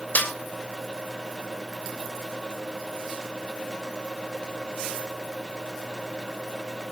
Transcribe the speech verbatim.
(no speech)